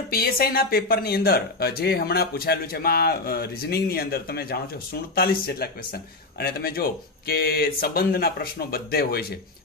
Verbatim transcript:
PSI ના પેપરની અંદર જે હમણાં પૂછાયેલું છે એમાં રીઝનિંગ ની અંદર તમે જાણો છો સુડતાલીસ જેટલા ક્વેશ્ચન અને તમે જો કે સંબંધના પ્રશ્નો બધે હોય છે